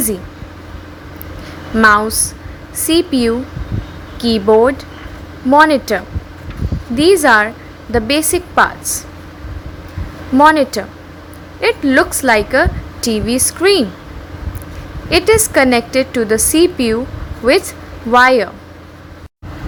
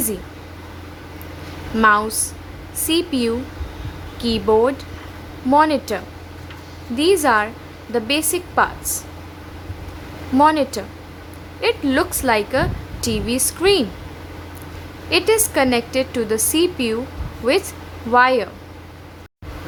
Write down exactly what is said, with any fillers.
mouse, C P U, keyboard, monitor. These are the basic parts. Monitor. It looks like a T V screen. It is connected to the C P U with wire.